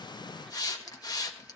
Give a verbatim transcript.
(no speech)